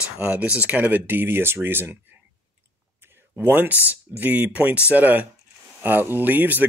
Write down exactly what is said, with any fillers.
not. Uh, this is kind of a devious reason. Once the poinsettia uh, leaves the